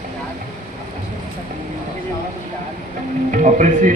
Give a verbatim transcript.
Apreciate